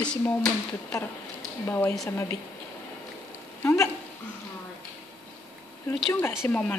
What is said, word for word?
Si Momon tuh ntar bawain sama Big. Mau nggak? Lucu nggak si Momon?